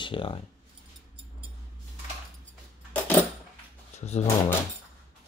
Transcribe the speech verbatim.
起来，就是碰了。